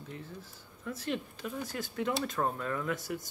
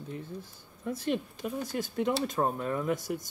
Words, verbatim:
Jesus. I don't see a, I don't see a speedometer on there unless it's